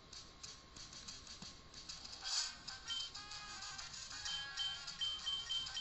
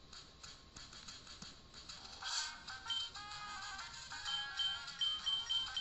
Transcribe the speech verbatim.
(no speech)